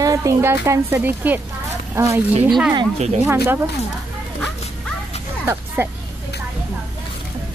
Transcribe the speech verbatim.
tinggalkan sedikit uh, yihan. Yihan tu apa? Top set.